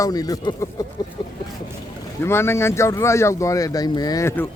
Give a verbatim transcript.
ောက်နေလို့ဒီမှာနိုင်ငံကြောက်တရားရောက်သွားတဲ့အတိုင်းပဲလို့